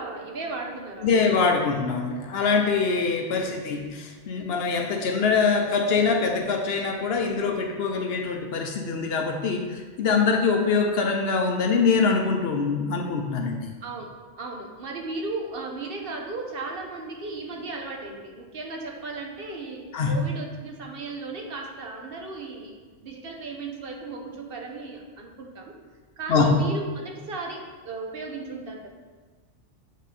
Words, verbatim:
ఇవే వాడుతున్నారా ఇదే మీరు? వాడుకుంటున్నాం. అలాంటి పరిస్థితి. హ్మ్. మనం ఎంత చిన్న ఖర్చయినా, పెద్ద ఖర్చయినా కూడా ఇందులో పెట్టుకోగలిగేటువంటి పరిస్థితి ఉంది కాబట్టి, ఇది అందరికీ ఉపయోగకరంగా ఉందని నేను అనుకుంటూ అనుకుంటున్నానండి. అవును. అవును. మరి మీరు ఆహ్, మీరే కాదు చాలా మందికి ఈ మధ్య అలవాటైంది. ముఖ్యంగా చెప్పాలంటే ఈ ఆ! కోవిడ్ వచ్చిన సమయంలోనే కాస్త అందరూ ఈ డిజిటల్ పేమెంట్స్ వైపు మొగ్గు చూపారని అనుకుంటాం. కానీ అవును. మీరు మొదటిసారి ఆహ్, ఉపయోగించుంటారు కదా!